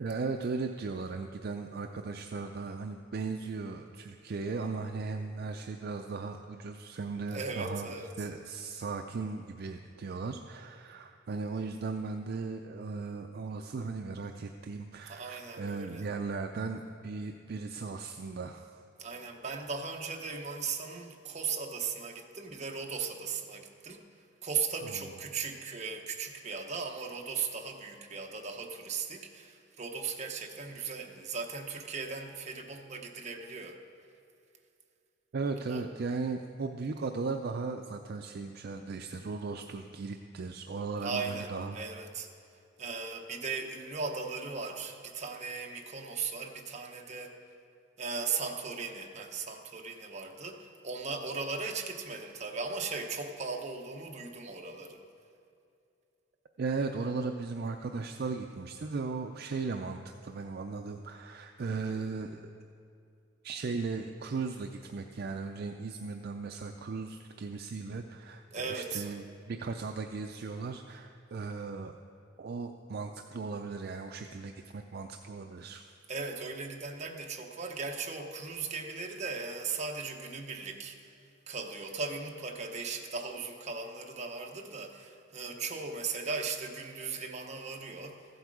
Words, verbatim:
Ya evet öyle diyorlar hani giden arkadaşlar da hani benziyor Türkiye'ye ama hani hem her şey biraz daha ucuz hem de Evet, daha evet. işte sakin gibi diyorlar. Hani o yüzden ben de e, olası hani merak ettiğim e, Aynen öyle. yerlerden bir birisi aslında. Aynen. Ben daha önce de Yunanistan'ın Kos adasına gittim. Bir de Rodos adasına gittim. Kos tabii çok Hmm. küçük, e, küçük bir ada ama Rodos daha büyük bir ada, daha turistik. Rodos gerçekten güzel. Zaten Türkiye'den feribotla gidilebiliyor. Evet O, evet yani bu büyük adalar daha zaten şeymiş herhalde işte Rodos'tur, Girit'tir. Oralar hani böyle aynen, daha evet. Ee, bir de ünlü adaları var. Bir tane Mikonos var, bir tane de e, Santorini. Heh, Santorini vardı. Onlar, oralara hiç gitmedim tabii ama şey çok pahalı olduğunu duydum oraları. Ya evet oralara bizim arkadaşlar gitmişti de o şeyle mantıklı benim anladığım. Ee, şeyle cruise'la gitmek yani örneğin İzmir'den mesela cruise gemisiyle e, Evet. işte birkaç ada geziyorlar. Ee, o mantıklı olabilir yani o şekilde gitmek mantıklı olabilir. Evet, öyle gidenler de çok var. Gerçi o kruz gemileri de e, sadece günübirlik kalıyor. Tabii mutlaka değişik daha uzun kalanları da vardır da e, çoğu mesela işte gündüz limana varıyor.